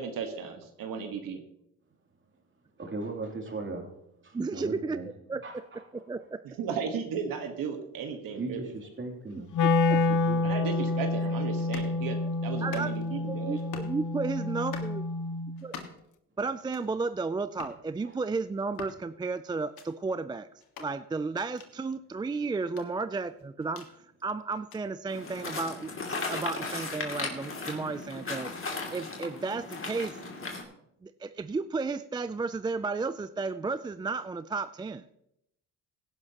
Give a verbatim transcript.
touchdowns and one M V P. Okay, what about this one though? Like, he did not do anything. You really. Disrespected him. I'm not disrespecting him. I'm just saying because that was one M V P. You put his numbers. But I'm saying, but look though, real talk. If you put his numbers compared to the, the quarterbacks, like the last two, three years, Lamar Jackson, because I'm, I'm, I'm saying the same thing about about the same thing like Lamar is saying. Because if if that's the case. If you put his stacks versus everybody else's stacks, Bruce is not on the top ten.